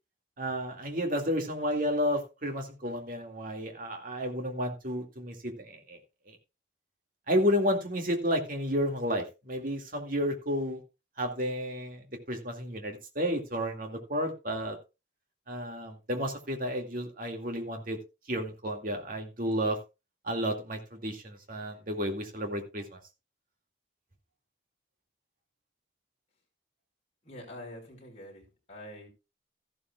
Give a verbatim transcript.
Uh, and yeah, that's the reason why I love Christmas in Colombia and why I, I wouldn't want to to miss it. eh, eh, I wouldn't want to miss it like any year of my life. Maybe some year could have the the Christmas in United States or in another part, but um, the most of it I just I really wanted here in Colombia. I do love a lot my traditions and the way we celebrate Christmas. Yeah, I, I think I get it. I